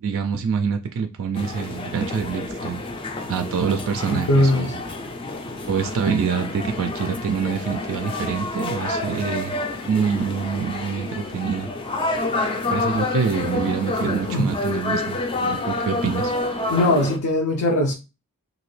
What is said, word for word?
Digamos, imagínate que le pones el gancho de Blitzcrank a todos los personajes o, o esta habilidad de que cualquiera tenga una definitiva diferente, va a ser eh, muy, muy, muy entretenido. Por eso yo que me hubiera metido mucho más en el mismo. ¿Qué opinas? No, sí tienes mucha razón.